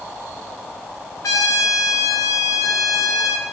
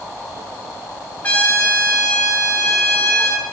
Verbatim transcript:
(no speech)